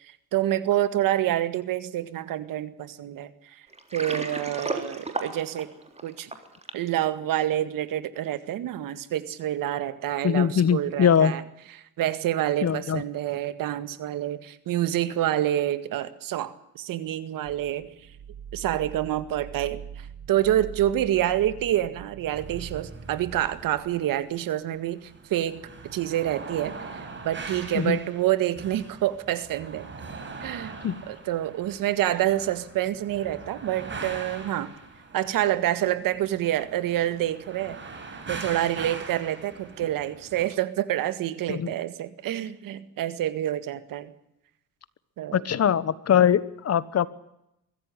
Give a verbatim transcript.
तो मेरे को थोड़ा रियलिटी बेस्ड देखना कंटेंट पसंद है। फिर जैसे कुछ लव वाले रिलेटेड रहते हैं ना, स्पिट्सविला रहता है, लव स्कूल रहता Yeah, है, वैसे वाले yeah, yeah. पसंद है, डांस वाले, म्यूजिक वाले, सॉन्ग सिंगिंग वाले, सारेगामापा टाइप। तो जो जो भी रियलिटी है ना, रियलिटी शोज अभी का, काफ़ी रियलिटी शोज में भी फेक चीज़ें रहती है, बट ठीक है, बट वो देखने को पसंद है। तो उसमें ज़्यादा सस्पेंस नहीं रहता, बट हाँ अच्छा लगता है, ऐसा लगता है कुछ रियल रियल देख रहे हैं, तो थोड़ा रिलेट कर लेते हैं खुद के लाइफ से, तो थोड़ा सीख लेते हैं, ऐसे ऐसे भी हो जाता है। तो अच्छा, आपका आपका